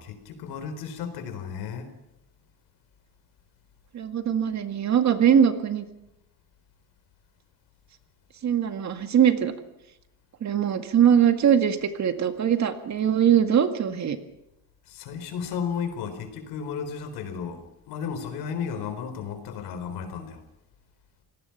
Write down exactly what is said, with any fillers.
結局丸写しだったけどね。これほどまでに我が勉学に死んだのは初めてだ。これも貴様が享受してくれたおかげだ。礼を言うぞ、恭平。最初さん問以降は結局丸写しだったけど、まあでもそれはエミが頑張ろうと思ったから頑張れたんだよ。